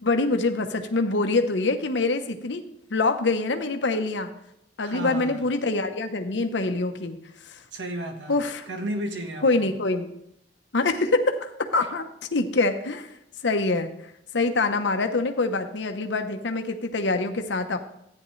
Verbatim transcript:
बड़ी मुझे ब सच में बोरियत हुई है कि मेरे से इतनी फ्लॉप गई है ना मेरी पहेलियाँ। अगली बार मैंने हाँ, पूरी तैयारियाँ करनी है इन पहेलियों की। सही बात है। उफ़! करनी भी चाहिए कोई आपको। नहीं, कोई नहीं। ठीक है, सही है। सही ताना मारा है तूने, कोई बात नहीं, अगली बार देखना मैं कितनी तैयारियों के साथ आऊँ।